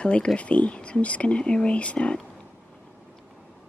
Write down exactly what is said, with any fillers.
calligraphy. So I'm just going to erase that.